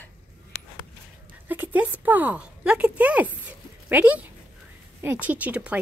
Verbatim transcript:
Look at this ball. Look at this. Ready? I'm going to teach you to play